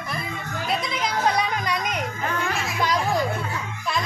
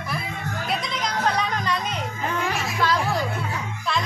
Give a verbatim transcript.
କେତେ ଟଙ୍କା ଗଲାନ ନାନୀ ବାବୁ